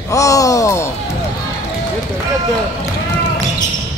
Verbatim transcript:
Oh! Get there, get there.